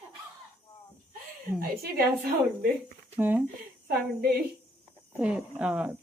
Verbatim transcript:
ശരിയാ sound sound